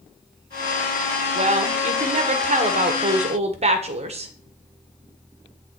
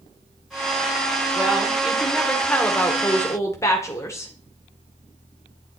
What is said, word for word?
Well, you can never tell about those old bachelors.